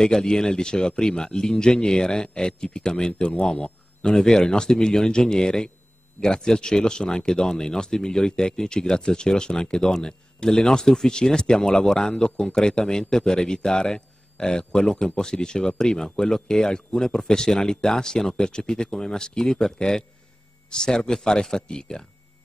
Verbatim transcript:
Galienel diceva prima, l'ingegnere è tipicamente un uomo. Non è vero, i nostri migliori ingegneri, grazie al cielo, sono anche donne, i nostri migliori tecnici, grazie al cielo, sono anche donne. Nelle nostre officine stiamo lavorando concretamente per evitare eh, quello che un po' si diceva prima, quello che alcune professionalità siano percepite come maschili perché serve fare fatica.